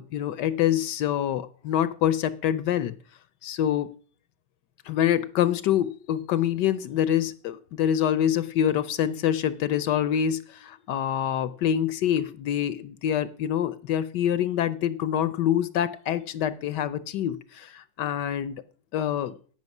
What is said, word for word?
you know it is uh, not perceived well. So when it comes to uh, comedians, there is uh, there is always a fear of censorship. There is always uh, playing safe. They they are, you know they are fearing that they do not lose that edge that they have achieved. And uh,